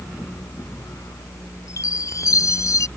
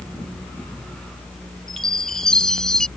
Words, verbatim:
(no speech)